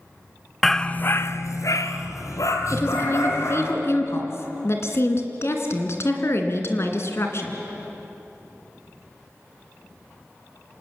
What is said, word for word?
It was a kind of fatal impulse that seemed destined to hurry me to my destruction.